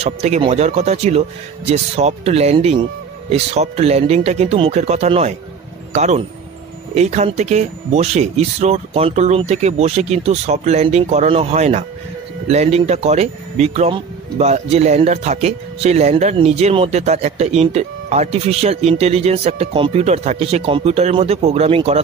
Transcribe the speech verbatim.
সবথেকে মজার কথা ছিল যে সফট ল্যান্ডিং, এই সফট ল্যান্ডিংটা কিন্তু মুখের কথা নয়, কারণ এইখান থেকে বসে ইসরোর কন্ট্রোল রুম থেকে বসে কিন্তু সফট ল্যান্ডিং করানো হয় না। ল্যান্ডিংটা করে বিক্রম বা যে ল্যান্ডার থাকে, সেই ল্যান্ডার নিজের মধ্যে তার একটা আর্টিফিশিয়াল ইন্টেলিজেন্স একটা কম্পিউটার থাকে, সেই কম্পিউটারের মধ্যে প্রোগ্রামিং করা